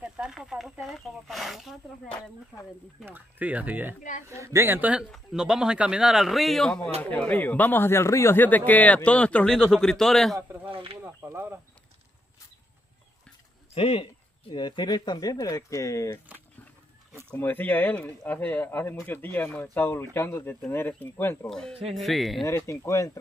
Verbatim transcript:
Que tanto para ustedes como para nosotros sea de mucha bendición. Sí, así es. Bien, entonces nos vamos a encaminar al río. Sí, vamos hacia el río. Vamos hacia el río, así es de que a todos nuestros lindos suscriptores. ¿Puedo expresar algunas palabras? Sí, y decirles también de que, como decía él, hace, hace muchos días hemos estado luchando de tener este encuentro. Sí, sí. Sí. Tener este encuentro.